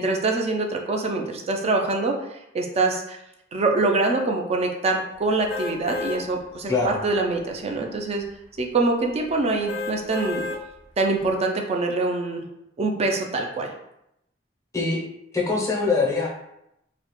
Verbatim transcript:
Mientras estás haciendo otra cosa, mientras estás trabajando, estás ro logrando como conectar con la actividad y eso, pues, es parte Claro. de la meditación, ¿no? Entonces, sí, como que en tiempo no hay no es tan tan importante ponerle un un peso tal cual. ¿Y qué consejo le daría